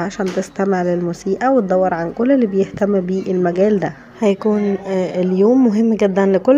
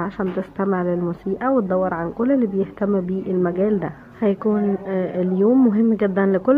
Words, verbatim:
عشان تستمع للموسيقى وتدور عن كل اللي بيهتم بيه المجال ده. هيكون اليوم مهم جدا لكل